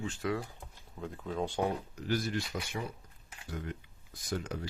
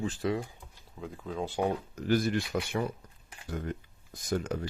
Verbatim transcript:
booster. On va découvrir ensemble les illustrations. Vous avez celle avec